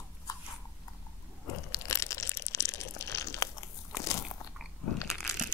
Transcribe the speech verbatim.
(no speech)